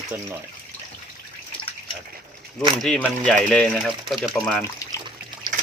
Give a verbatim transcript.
ต้นหน่อยรุ่นที่มันใหญ่เลยนะครับก็จะประมาณ